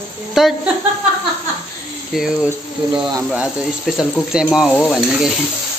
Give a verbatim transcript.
के उस्तो हाम्रो आज स्पेशल कुक चाहिँ म हो भन्ने के